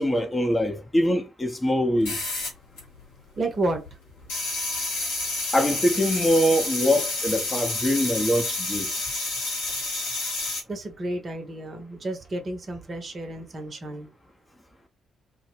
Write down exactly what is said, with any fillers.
to my own life, even in small ways. Like what? I've been taking more walks in the park during my lunch break. That's a great idea. Just getting some fresh air and sunshine.